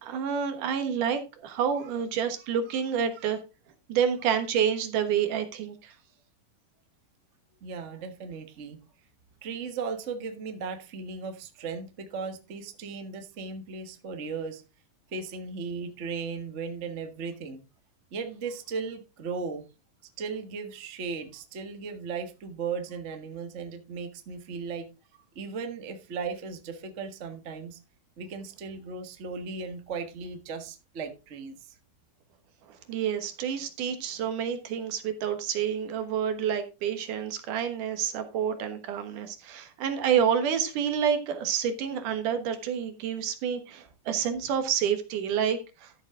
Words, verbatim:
Uh, I like how uh, just looking at uh, them can change the way I think. Yeah, definitely. Trees also give me that feeling of strength because they stay in the same place for years, facing heat, rain, wind, and everything. Yet they still grow, still give shade, still give life to birds and animals, and it makes me feel like even if life is difficult sometimes, we can still grow slowly and quietly just like trees. Yes, trees teach so many things without saying a word like patience, kindness, support, and calmness. And I always feel like uh, sitting under the tree gives me a sense of safety. Like